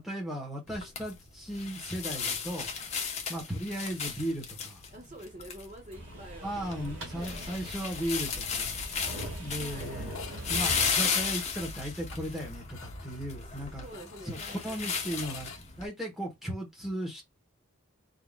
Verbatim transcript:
例えば私たち世代だと、まあ、とりあえずビールとか、あ、そうですね、もうまず一杯は、まあ、最初はビールとかで、まあ、居酒屋行ったら大体これだよねとかっていう、なんかそう好みっていうのが大体こう共通し